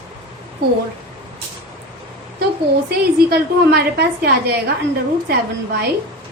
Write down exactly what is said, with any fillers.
Four. तो कोस ए is equal to हमारे पास क्या आ जाएगा, अंडर रूट सेवन बाई